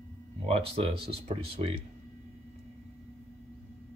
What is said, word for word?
Watch this, this is pretty sweet.